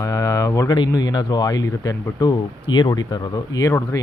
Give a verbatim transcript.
ಒಳಗಡೆ ಇನ್ನೂ ಏನಾದರೂ ಆಯಿಲ್ ಇರುತ್ತೆ ಅಂದ್ಬಿಟ್ಟು ಏರ್ ಹೊಡಿತಾ ಇರೋದು. ಏರ್ ಹೊಡೆದ್ರೆ